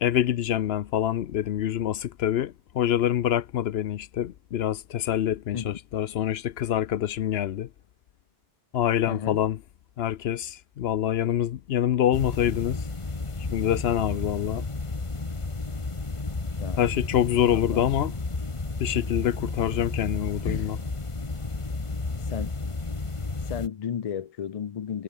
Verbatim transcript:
eve gideceğim ben falan dedim. Yüzüm asık tabii. Hocalarım bırakmadı beni işte. Biraz teselli etmeye Hı hı. çalıştılar. Sonra işte kız arkadaşım geldi. Hı Ailem hı. falan. Herkes. Vallahi yanımız yanımda olmasaydınız. Şimdi de sen abi vallahi. Ya Her şey çok zor olurdu Allah ama bir şekilde kurtaracağım kendimi bu durumdan. sen sen dün de yapıyordun, bugün de